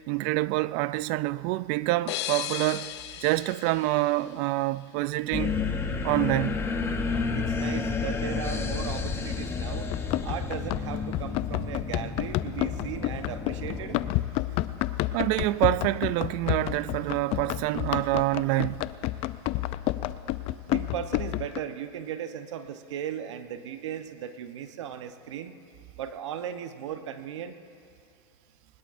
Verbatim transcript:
incredible artists and who become popular just from uh, uh, positing online. It's nice that there are more opportunities now. Art doesn't have to come from a gallery to be seen and appreciated. And you perfectly looking at that for a person or online. In person is better. You can get a sense of the scale and the details that you miss on a screen, but online is more convenient.